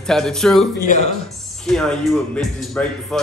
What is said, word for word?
Tell the truth, yeah. Keon, you a bitch, just break the fuck